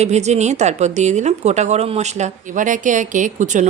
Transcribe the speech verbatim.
ভেজে নিয়ে তারপর দিয়ে দিলাম গোটা গরম মশলা। এবার একে একে কুচনো